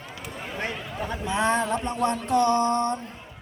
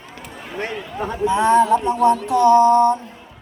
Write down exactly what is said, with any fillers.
มารับรางวัลก่อน